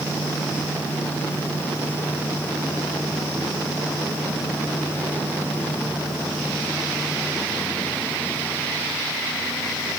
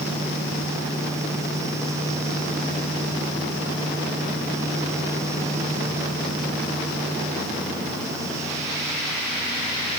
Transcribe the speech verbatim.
(no speech)